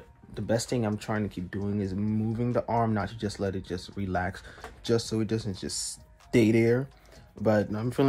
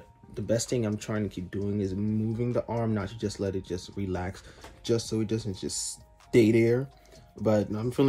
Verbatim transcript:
the best thing I'm trying to keep doing is moving the arm, not to just let it just relax, just so it doesn't just stay there. But I'm feeling